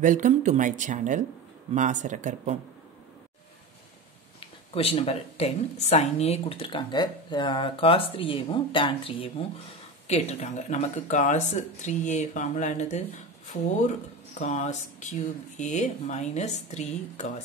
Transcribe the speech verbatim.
Welcome to my channel, Maasara Karpom. Question number ten. Sin A kuduthirukanga, cos three A vum tan three A vum ketirukanga. Namakku cos three A formula enadhu four cos cube A minus three cos